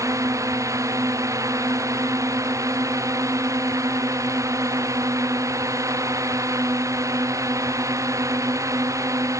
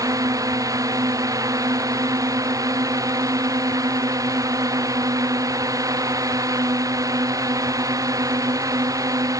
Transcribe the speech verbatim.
(no speech)